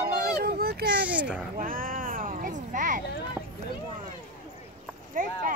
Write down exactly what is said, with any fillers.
Oh, look at it. Stop. Wow. It's fat. Good one. Very fat.